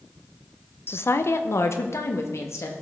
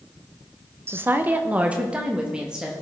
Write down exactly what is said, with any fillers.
Society at large would dine with me instead.